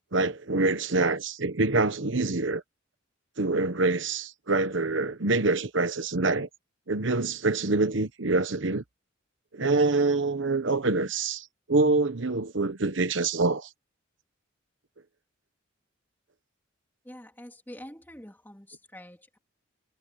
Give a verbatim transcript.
like weird snacks, it becomes easier to embrace brighter, bigger surprises in life. It builds flexibility, curiosity, and openness. Who new food to teach us all? Yeah, as we enter the home stretch,